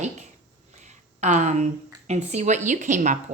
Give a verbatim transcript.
um, and see what you came up with.